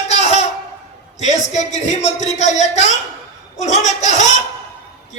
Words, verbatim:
कहा देश के गृह मंत्री का यह काम, उन्होंने कहा